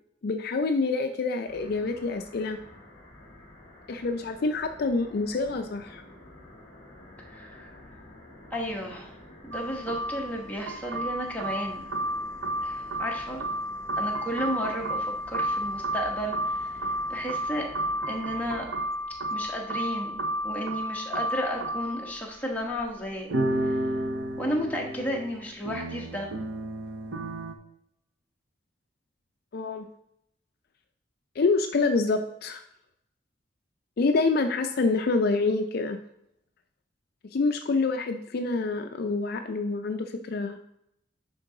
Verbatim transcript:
بنحاول نلاقي كده إجابات لأسئلة إحنا مش عارفين حتى ن نصيغها صح. أيوه، ده بالضبط اللي بيحصل لي أنا كمان. عارفة، أنا كل مرة بافكر في المستقبل باحس إننا مش قادرين، وإني مش قادرة أكون الشخص اللي أنا عاوزاه، وأنا متأكدة إني مش لوحدي في ده. آه، إيه المشكلة بالضبط؟ ليه دايمًا حاسة إن إحنا ضايعين كده؟ أكيد مش كل واحد فينا جوّه عقله وعنده فكرة